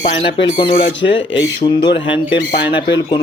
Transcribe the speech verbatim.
pineapple কোনুর আছে, এই সুন্দর হ্যান্ডটেম পাইনাপেল কোনুর